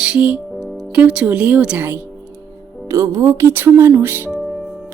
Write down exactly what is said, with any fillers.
আসে, কেউ চলেও যায়, তবুও কিছু মানুষ